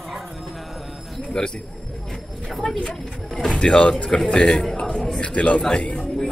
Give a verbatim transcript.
اجتهاد करते हैं इख्तिलाफ नहीं